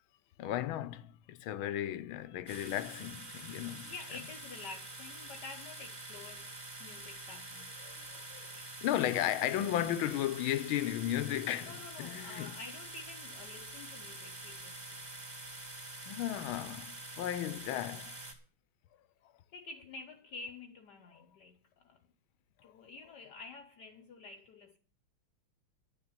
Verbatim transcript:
Why not? It's a very uh, like a relaxing thing, you know. Yeah, it is relaxing, but I've not explored music that much. No, like I, I don't want you to do a PhD in music. No, no, no. Uh, I don't even uh, listen to music frequently. Ah, why is that? Like it never came into my mind. Like, uh, to, you know, I have friends who like to listen.